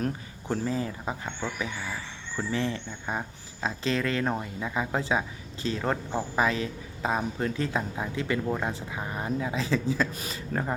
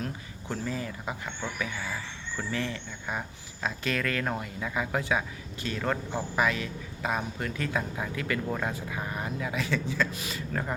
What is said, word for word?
คุณแม่แล้วก็ขับรถไปหาคุณแม่นะคะเกเรหน่อยนะคะก็จะขี่รถออกไปตามพื้นที่ต่างๆที่เป็นโบราณสถานอะไรอย่างเงี้ยนะคะ